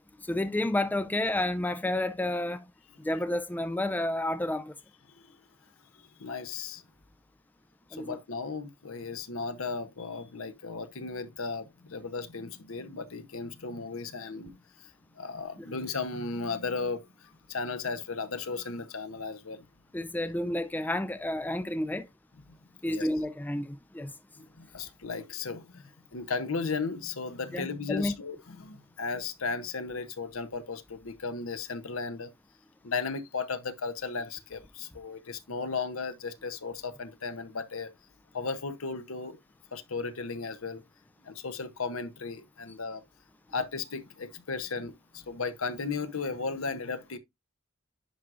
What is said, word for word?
Sudhir team, but okay. And my favorite uh, Jabardast member, uh, Auto Ramprasad. Nice. What So, is it? but now he is not uh, uh, like uh, working with uh, Jabardast team Sudhir, but he comes to movies and uh, doing some other uh, channels as well, other shows in the channel as well. He's uh, doing like a hang uh, anchoring, right? He's doing Yes. like a hanging. Yes. Just like so. In conclusion, so the Yeah. Tell television me. show has transcended its original purpose to become the central and dynamic part of the cultural landscape. So it is no longer just a source of entertainment, but a powerful tool to for storytelling as well and social commentary and the artistic expression. So by continue to evolve and adapt it